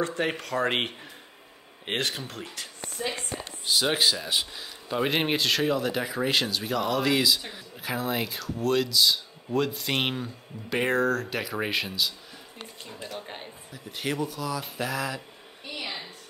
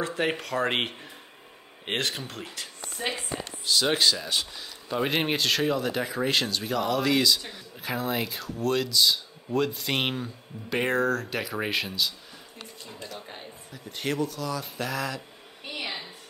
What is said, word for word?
birthday party is complete. Success. Success. But we didn't even get to show you all the decorations. We got all these kind of like woods, wood theme bear decorations. These cute little guys. Like the tablecloth, that. And